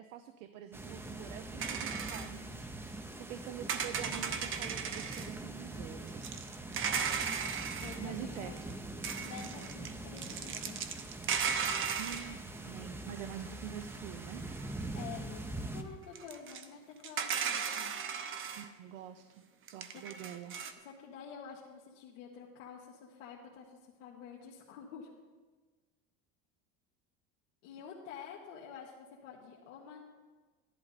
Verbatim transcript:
Eu faço o quê? Por exemplo, você pensa no poder mais de perto. Mas é mais um pouquinho mais escuro, né? É. Outra coisa, né? Teclado. Gosto. Gosto da ideia. Só que daí eu acho que você devia trocar o seu sofá e botar seu sofá verde escuro. E o teto, eu acho que você pode ou